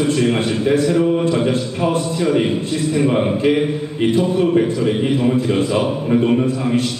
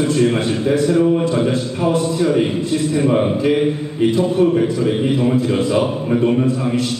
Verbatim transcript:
주행하실 때 새로운 전자식 파워 스티어링 시스템과 함께 이 토크 벡터렉이 도움을 드려서 오늘 노면 상황이